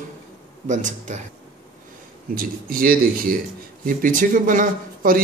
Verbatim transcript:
बन सकता है जी। ये देखिए ये पीछे को बना और